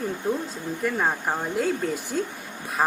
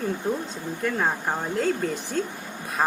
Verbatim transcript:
কিন্তু সেদিনকে না খাওয়ালেই বেশি ভালো।